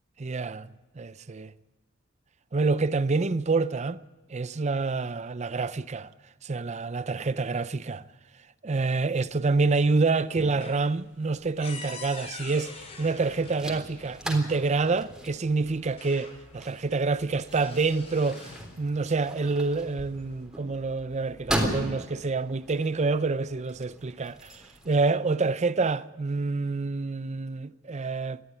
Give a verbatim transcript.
Ya, eh, sí. Hombre, lo que también importa es la, la gráfica, o sea, la, la tarjeta gráfica. Eh, esto también ayuda a que la RAM no esté tan cargada. Si es una tarjeta gráfica integrada, ¿qué significa? Que la tarjeta gráfica está dentro, mm, o sea, el, em, como lo, a ver, que tampoco no es que sea muy técnico, ¿eh? Pero a ver si lo sé explicar. Eh, o tarjeta mm, eh,